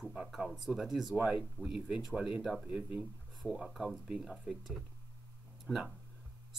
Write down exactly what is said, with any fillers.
two accounts. So that is why we eventually end up having four accounts being affected. Now,